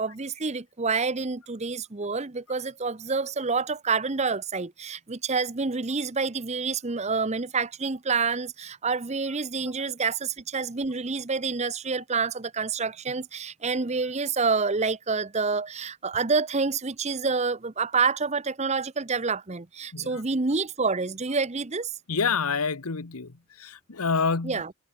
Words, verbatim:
obviously required in today's world because it observes a lot of carbon dioxide which has been released by the various m- uh, manufacturing plants, or various dangerous gases which has been released by the industrial plants or the constructions, and various uh, like uh, the uh, other things which is uh, a part of our technological development. So Yeah. we need forests. Do you agree this? Yeah, I agree with you. Uh, Yeah.